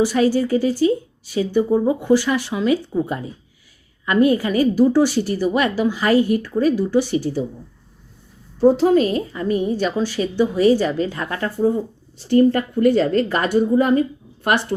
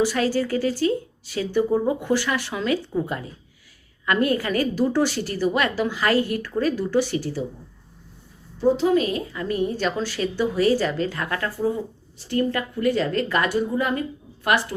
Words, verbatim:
সাইজের কেটেছি, সেদ্ধ করব খোসা সমেত কুকারে। আমি এখানে দুটো সিটি দেবো, একদম হাই হিট করে দুটো সিটি দেবো। প্রথমে আমি যখন সেদ্ধ হয়ে যাবে, ঢাকাটা পুরো স্টিমটা খুলে যাবে, গাজরগুলো আমি ফার্স্ট